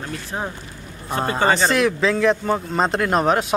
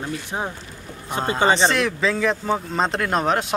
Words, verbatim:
मिल्छ सबै कलाकारहरु व्यङ्ग्यात्मक मात्रै नभएर